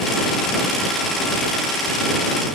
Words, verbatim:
(no speech)